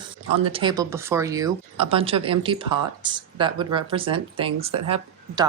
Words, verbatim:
on the table before you a bunch of empty pots that would represent things that have died.